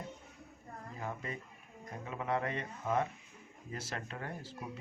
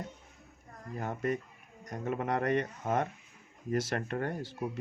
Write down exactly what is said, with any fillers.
यहाँ पे एक एंगल बना रहा है ये आर, ये सेंटर है, इसको भी